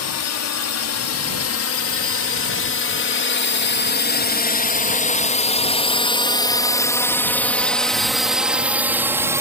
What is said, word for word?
(no speech)